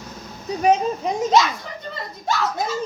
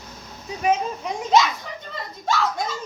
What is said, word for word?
তুই বেগুন ফেললি কেন?